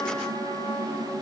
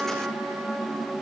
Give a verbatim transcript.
(no speech)